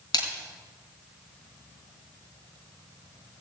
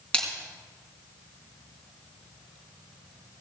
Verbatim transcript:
(no speech)